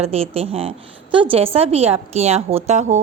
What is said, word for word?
देते हैं। तो जैसा भी आपके यहाँ होता हो